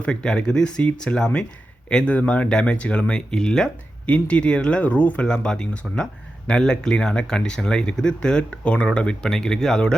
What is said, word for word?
பர்ஃபெக்டாக இருக்குது. சீட்ஸ் எல்லாமே எந்த விதமான டேமேஜ்களுமே இல்லை. இன்டீரியரில் ரூஃப் எல்லாம் பார்த்திங்கன்னு சொன்னால் நல்ல க்ளீனான கண்டிஷனில் இருக்குது. தேர்ட் ஓனரோட விற்பனைக்கு இருக்குது. அதோட